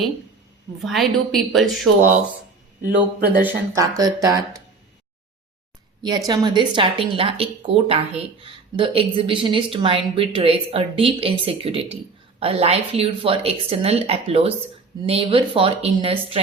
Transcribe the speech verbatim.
Why do people show off, लोक प्रदर्शन का करतात. याच्यामध्ये स्टार्टिंगला एक कोट आहे. The एक्झिबिशनिस्ट mind betrays a deep insecurity, a life lived for external applause, never for inner strength.